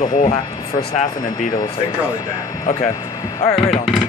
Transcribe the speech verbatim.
The whole ha first half and then beat it looks like. I think probably that. Okay. All right, right on.